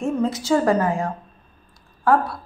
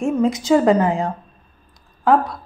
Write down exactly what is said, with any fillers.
ये मिक्सचर बनाया। अब